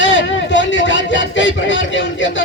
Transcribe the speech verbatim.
तो अन्य जातियां कई प्रकार के उनके अंदर